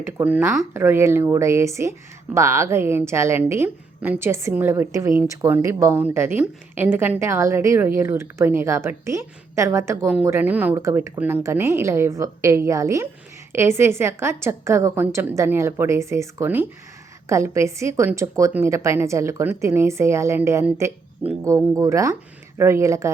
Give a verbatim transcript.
పెట్టుకున్న రొయ్యల్ని కూడా వేసి బాగా వేయించాలండి. మంచిగా సిమ్లో పెట్టి వేయించుకోండి, బాగుంటుంది. ఎందుకంటే ఆల్రెడీ రొయ్యలు ఉరికిపోయినాయి కాబట్టి తర్వాత గోంగూరని ఉడకబెట్టుకున్నాకనే ఇలా వేయాలి. వేసేసాక చక్కగా కొంచెం ధనియాల పొడి వేసేసుకొని కలిపేసి కొంచెం కొత్తిమీర పైన చల్లుకొని తినేసేయాలండి. అంతే, గోంగూర రొయ్యల